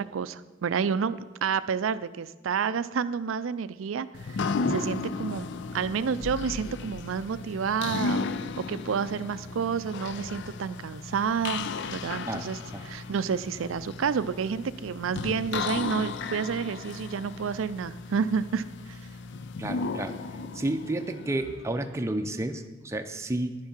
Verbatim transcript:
cosa, ¿verdad? Y uno, a pesar de que está gastando más energía, se siente como, al menos yo me siento como más motivada, o que puedo hacer más cosas, no me siento tan cansada, ¿verdad? Entonces, no sé si será su caso, porque hay gente que más bien dice, ay, no, voy a hacer ejercicio y ya no puedo hacer nada. Claro, claro. Sí, fíjate que ahora que lo dices, o sea, sí,